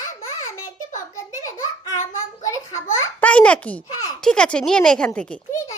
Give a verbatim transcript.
তাই নাকি? ঠিক আছে, নিয়ে নে এখান থেকে।